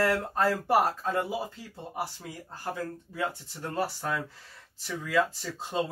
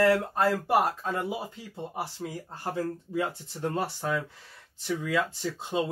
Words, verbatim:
Um, I am back, and a lot of people asked me, having reacted to them last time, to react to Chloe